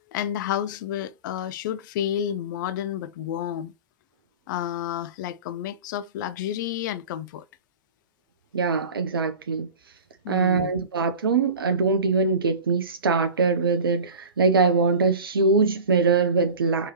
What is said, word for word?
And the house will, uh, should feel modern but warm, uh, like a mix of luxury and comfort. Yeah, exactly. Hmm. And the bathroom, uh, don't even get me started with it. Like, I want a huge mirror with light